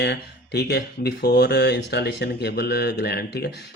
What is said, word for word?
हैं, ठीक है, बिफोर इंस्टॉलेशन केबल ग्लैंड, ठीक है।